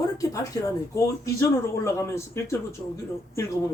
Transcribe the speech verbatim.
그렇게 밝히라니 그 이전으로 올라가면서 일 절부터 쭉 읽어보면